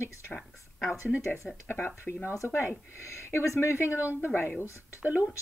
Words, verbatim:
its tracks out in the desert about three miles away. It was moving along the rails to the launch